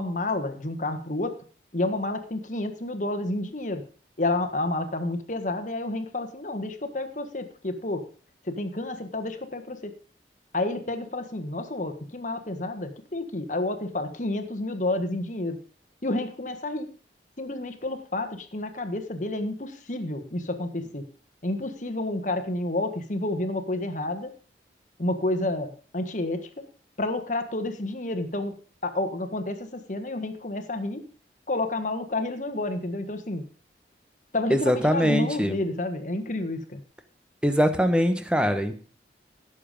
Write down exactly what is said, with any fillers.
mala de um carro para o outro, e é uma mala que tem quinhentos mil dólares em dinheiro. E ela é uma mala que estava muito pesada, e aí o Hank fala assim, não, deixa que eu pego para você, porque, pô, você tem câncer e tal, deixa que eu pego para você. Aí ele pega e fala assim, nossa, Walter, que mala pesada, o que, que tem aqui? Aí o Walter fala, quinhentos mil dólares em dinheiro. E o Hank começa a rir, simplesmente pelo fato de que na cabeça dele é impossível isso acontecer. É impossível um cara que nem o Walter se envolver numa coisa errada, uma coisa antiética, para lucrar todo esse dinheiro. Então, a, a, acontece essa cena e o Hank começa a rir, coloca a mala no carro e eles vão embora, entendeu? Então, assim, tava literalmente nas mãos Exatamente. dele, sabe? É incrível isso, cara. Exatamente, cara.